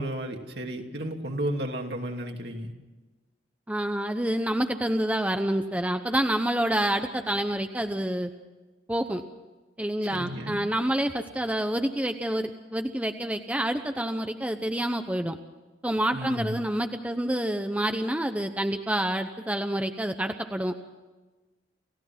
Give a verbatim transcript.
மாரி, சரி திரும்ப கொண்டு வந்துரலான்ற மாரி நெனைக்கிறீங்க? ஆ அது நம்மகிட்ட இருந்து தான் வரணுங்க சார். அப்பதான் நம்மளோட அடுத்த தலைமுறைக்கு அது போகும். இல்லைங்களா? சரிங்க. அ நம்மளே ஃபர்ஸ்ட்டு அத ஒதுக்கி வைக்க ஒது ஒதுக்கி வைக்க வைக்க அடுத்த தலைமுறைக்கு அது தெரியாம போயிடும். ஸோ மாற்றங்கிறது ம். நம்மகிட்ட இருந்து மாறினா, அது கண்டிப்பா அடுத்த தலைமுறைக்கு அது கடத்தப்படும்.